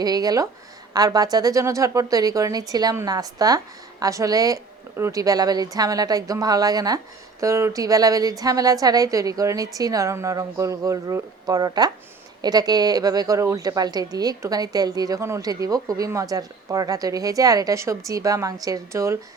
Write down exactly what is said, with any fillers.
হয়ে গেল। আর বাচ্চাদের জন্য ঝটপট তৈরি করে নিচ্ছিলাম নাস্তা। আসলে রুটি বেলাবেলির ঝামেলাটা একদম ভালো লাগে না, তো রুটি বেলাবেলির ঝামেলা ছাড়াই তৈরি করে নিচ্ছি নরম নরম গোল গোল পরোটা। এটাকে এভাবে করে উল্টে পাল্টে দিয়ে একটুখানি তেল দিয়ে যখন উল্টে দিব খুবই মজার পরোটা তৈরি হয়ে যায়। আর এটা সবজি বা মাংসের ঝোল